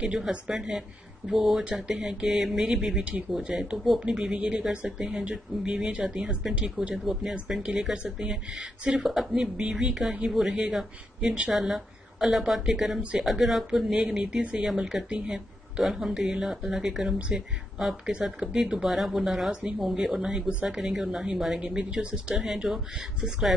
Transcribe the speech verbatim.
कि जो हस्बैंड है वो चाहते हैं कि मेरी बीवी ठीक हो जाए तो वो अपनी बीवी के लिए कर सकते हैं, जो बीवियाँ चाहती हैं हस्बैंड ठीक हो जाए तो वो अपने हस्बैंड के लिए कर सकते हैं। सिर्फ अपनी बीवी का ही वो रहेगा इंशाअल्लाह अल्लाह पाक के करम से। अगर आप नेक नीति से अमल करती हैं तो अल्हम्दुलिल्लाह अल्लाह के करम से आपके साथ कभी दोबारा वो नाराज नहीं होंगे और ना ही गुस्सा करेंगे और ना ही मारेंगे। मेरी जो सिस्टर हैं जो सब्सक्राइब